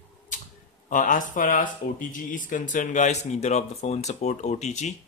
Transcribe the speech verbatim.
Uh, as far as O T G is concerned, guys, neither of the phones support O T G.